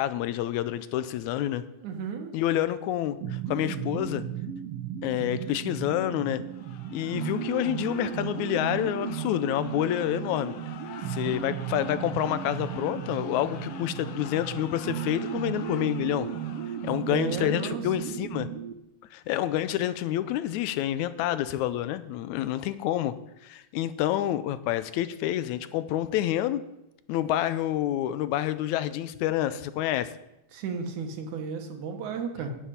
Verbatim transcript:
morei de aluguel durante todos esses anos, né? Uhum. E olhando com, com a minha esposa, é, pesquisando, né? E viu que hoje em dia o mercado imobiliário é um absurdo, né? É uma bolha enorme. Você vai, vai, vai comprar uma casa pronta, algo que custa duzentos mil para ser feito, estão vendendo por meio milhão. É um ganho de trezentos mil em cima. É um ganho de trezentos mil que não existe, é inventado esse valor, né? Não, não tem como. Então, rapaz, o que a gente fez? A gente comprou um terreno no bairro, no bairro do Jardim Esperança, você conhece? Sim, sim, sim, conheço. Bom bairro, cara.